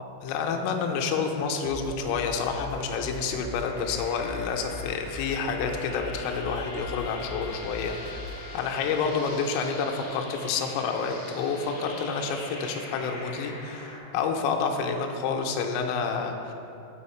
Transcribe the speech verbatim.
لأ، أنا أتمنى إن الشغل في مصر يضبط شوية صراحة، إحنا مش عايزين نسيب البلد، بس هو للأسف في حاجات كده بتخلّي الواحد يخرج عن شعوره شوية. أنا حقيقي برضه ما اكدبش عليك، أنا فكّرت في السفر أوقات، وفكّرت إن أنا أشفِّت أشوف حاجة remotely، أو في أضعف الإيمان خالص إن أنا